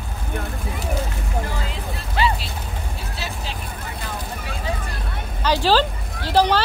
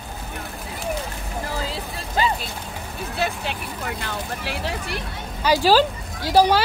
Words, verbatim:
No, he's still checking. He's just checking for now. But later, see? Arjun, you don't want?